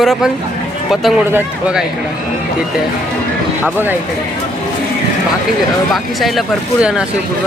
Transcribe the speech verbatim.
बरं पण पतंग उडतात बघा इकडं तिथे, हा बघा इकडे बाकी बाकी साईडला भरपूर जण असे